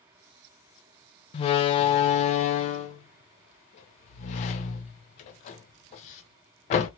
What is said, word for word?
(no speech)